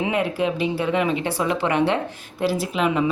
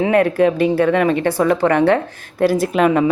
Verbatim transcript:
என்ன இருக்குது அப்படிங்கிறத நம்மக்கிட்ட சொல்ல போகிறாங்க, தெரிஞ்சுக்கலாம் நம்ம.